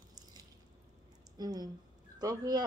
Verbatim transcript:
อืมก็เพื่อ